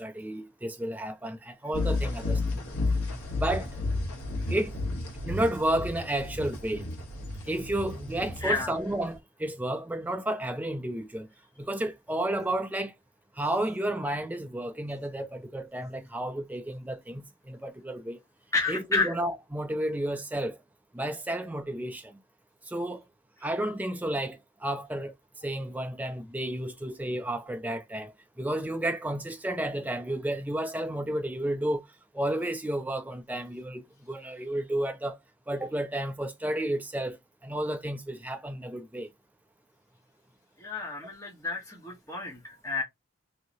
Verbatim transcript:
study, this will happen, and all the thing others thing. But it do not work in an actual way. If you like for Yeah. someone it's work, but not for every individual, because it's all about like how your mind is working at the, that particular time, like how you're taking the things in a particular way. If you gonna motivate yourself by self motivation, so I don't think so like after saying one time they used to say after that time, because you get consistent at the time, you get you are self motivated, you will do always your work on time, you will gonna you will do at the particular time for study itself, and all the things which happen in a good way. Yeah, I mean, like, that's a good point. And